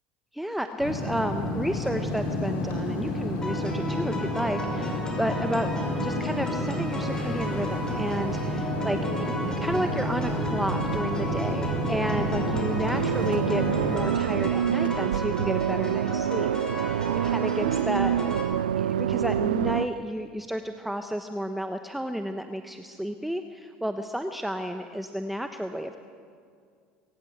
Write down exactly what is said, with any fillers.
Yeah, there's, um, research that's been done, and you can research it too if you'd like, but about just kind of setting your circadian rhythm and, like, kinda like you're on a clock during the day, and, like, you naturally get more tired at night then so you can get a better night's sleep. It kinda gets that eh, because at night you you start to process more melatonin and that makes you sleepy. Well, the sunshine is the natural way of